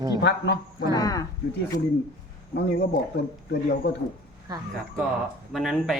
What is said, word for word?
ที่พักเนาะวันนั้นอยู่ที่สุรินทร์น้องนิวก็บอกตัวตัวเดียวก็ถูกครับก็วันนั้นไป